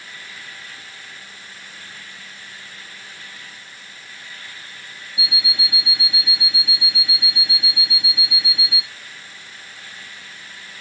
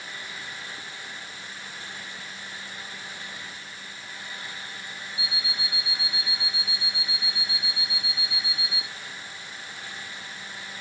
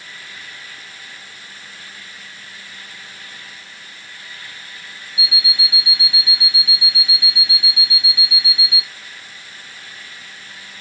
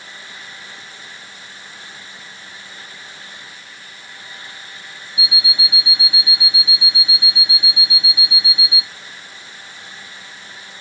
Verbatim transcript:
(no speech)